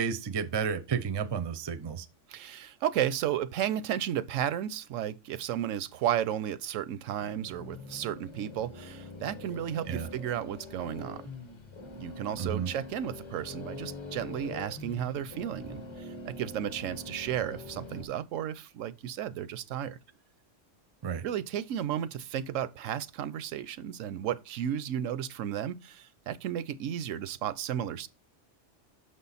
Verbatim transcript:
ways to get better at picking up on those signals. Okay, so paying attention to patterns, like if someone is quiet only at certain times or with certain people, that can really help you Yeah. figure out what's going on. You can also hmm check in with the person by just gently asking how they're feeling, and that gives them a chance to share if something's up or if, like you said, they're just tired. Right. Really taking a moment to think about past conversations and what cues you noticed from them, that can make it easier to spot similar